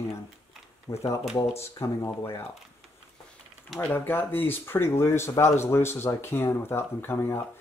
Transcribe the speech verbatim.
can without the bolts coming all the way out. Alright, I've got these pretty loose, about as loose as I can without them coming out.